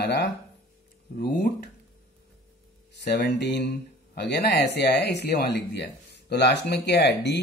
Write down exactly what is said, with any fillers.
हमारा root seventeen आ गया ना, ऐसे आया इसलिए वहां लिख दिया। तो लास्ट में क्या है, डी